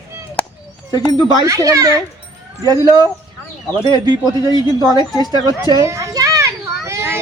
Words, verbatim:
সে কিন্তু বাইশ সেকেন্ডে দিয়ে দিল। আমাদের দুই প্রতিযোগী কিন্তু অনেক চেষ্টা করছে।